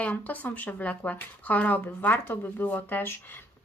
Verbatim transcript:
to są przewlekłe choroby. Warto by było też